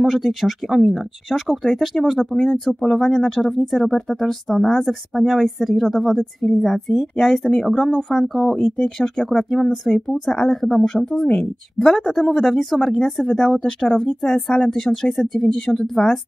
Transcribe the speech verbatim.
może tej książki ominąć. Książką, której też nie można pominąć, są Polowania na czarownicę Roberta Thorstona ze wspaniałej serii Rodowody cywilizacji. Ja jestem jej ogromną fanką i tej książki akurat nie mam na swojej półce, ale chyba muszę to zmienić. Dwa lata temu wydawnictwo Marginesy wydało też Czarownicę Salem tysiąc sześćset dziewięćdziesiąt dwa z